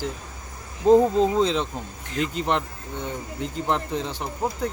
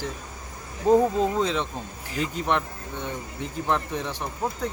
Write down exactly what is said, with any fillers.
বহু বহু এরকম ভিকি পার্থ ভিকি পার্থ এরা সব প্রত্যেক